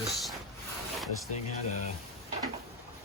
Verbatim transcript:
This, this thing had a